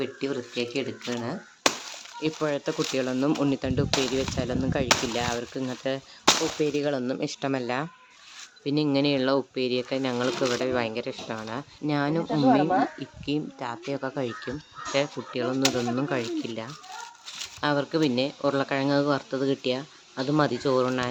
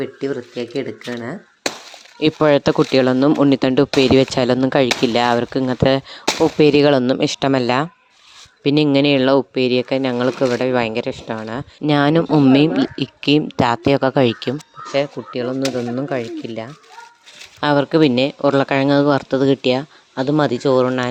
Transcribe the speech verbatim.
വെട്ടി വൃത്തിയാക്കി എടുക്കുകയാണ്. ഇപ്പോഴത്തെ കുട്ടികളൊന്നും ഉണ്ണിത്തണ്ട് ഉപ്പേരി വെച്ചാലൊന്നും കഴിക്കില്ല. അവർക്ക് ഇങ്ങനത്തെ ഉപ്പേരികളൊന്നും ഇഷ്ടമല്ല. പിന്നെ ഇങ്ങനെയുള്ള ഉപ്പേരിയൊക്കെ ഞങ്ങൾക്ക് ഇവിടെ ഭയങ്കര ഇഷ്ടമാണ്. ഞാനും ഉമ്മയും ഇക്കയും താത്തയൊക്കെ കഴിക്കും. പക്ഷേ കുട്ടികളൊന്നും ഇതൊന്നും കഴിക്കില്ല. അവർക്ക് പിന്നെ ഉരുളക്കിഴങ്ങ് വറുത്തത് കിട്ടിയാൽ അത് മതി ചോറുണ്ണാൻ.